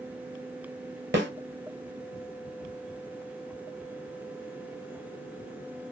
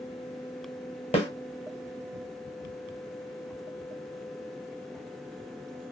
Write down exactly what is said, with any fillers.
(no speech)